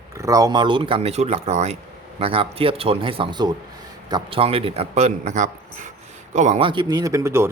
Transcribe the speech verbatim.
เรามาลุ้นกันในชุดหลักร้อยนะครับเทียบชนให้สองสูตรกับช่องเลขเด็ดแอปเปิลนะครับก็หวังว่าคลิปนี้จะเป็นประโยชน์